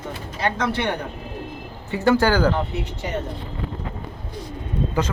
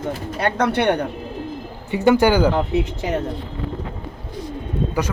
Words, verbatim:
একদম চার হাজার। ফিক্স দাম চার হাজার। হ্যাঁ ফিক্স চার হাজার।